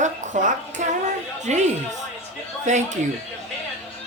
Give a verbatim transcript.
O'clock counter? Jeez. Thank you.